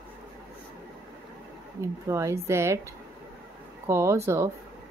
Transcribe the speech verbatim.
implies that cause of